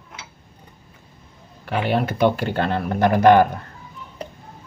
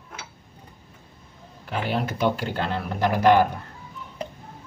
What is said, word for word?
Kalian ketok kiri kanan, bentar-bentar.